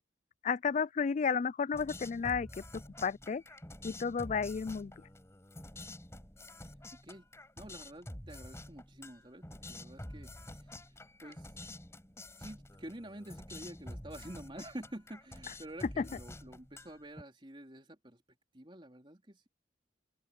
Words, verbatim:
Hasta va a fluir y a lo mejor no vas a tener nada de qué preocuparte y todo va a ir muy bien. Okey. No, la verdad te agradezco muchísimo, ¿sabes? Porque la verdad es que, pues, sí, genuinamente sí creía que lo estaba haciendo mal, pero ahora que lo lo empiezo a ver así desde esa perspectiva, la verdad es que sí